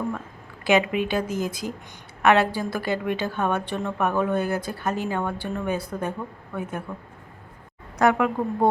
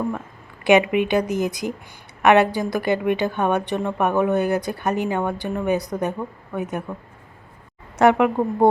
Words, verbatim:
ক্যাডবেরিটা দিয়েছি। আর একজন তো ক্যাডবেরিটা খাওয়ার জন্য পাগল হয়ে গেছে, খালি নেওয়ার জন্য ব্যস্ত। দেখো, ওই দেখো। তারপর